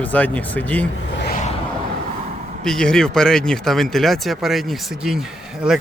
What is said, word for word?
задніх сидінь, підігрів передніх та вентиляція передніх сидінь,